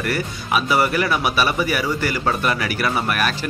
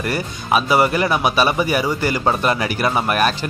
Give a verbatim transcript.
அந்த வகையில் நம்ம தளபதி அறுபத்தேழு படத்தில் நடிக்கிறார். நம்ம ஆக்ஷன்